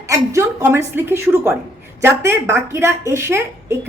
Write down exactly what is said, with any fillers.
একজন কমেন্টস লিখে শুরু করে, যাতে বাকিরা এসে